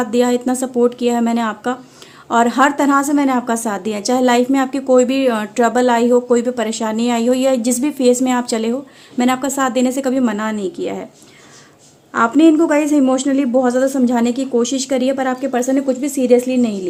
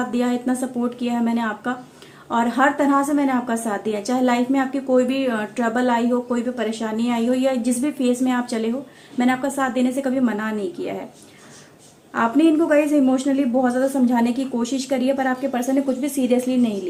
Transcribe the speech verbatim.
दिया है, इतना सपोर्ट किया है मैंने आपका, और हर तरह से मैंने आपका साथ दिया। चाहे लाइफ में आपकी कोई भी ट्रबल आई हो, कोई भी परेशानी आई हो, या जिस भी फेस में आप चले हो, मैंने आपका साथ देने से कभी मना नहीं किया है। आपने इनको गाइस इमोशनली बहुत ज़्यादा समझाने की कोशिश करी है, पर आपके पर्सन ने कुछ भी सीरियसली नहीं लिया।